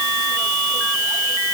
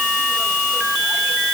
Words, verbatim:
(no speech)